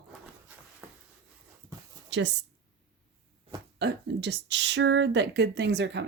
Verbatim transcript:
just, uh, just sure that good things are coming.